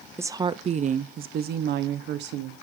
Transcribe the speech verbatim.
His heart beating, his busy mind rehearsing